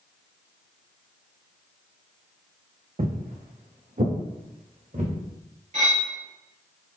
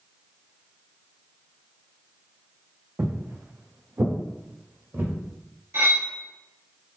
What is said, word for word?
(no speech)